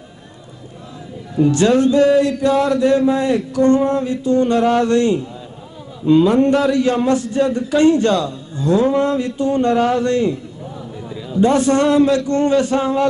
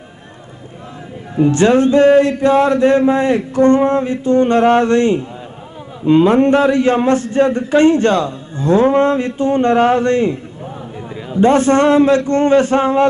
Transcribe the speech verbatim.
जज्बे प्यार दे मैं कोहा भी तू नाराज़ी, मंदिर या मस्जिद कहीं जा होवा भी तू नाराज़ी। दस हाँ मैं कूं वेसा